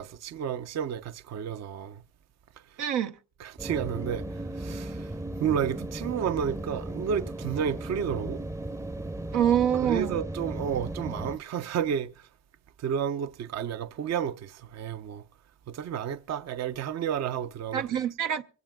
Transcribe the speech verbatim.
친구랑 시험장에 같이 걸려서 응. 같이 갔는데 몰라 이게 또 친구 만나니까 은근히 또 긴장이 풀리더라고. 오. 그래서 좀 어 좀 마음 편하게 들어간 것도 있고 아니면 약간 포기한 것도 있어. 에이 뭐 어차피 망했다 약간 이렇게 합리화를 하고 들어간 난 것도 있어. 진짜로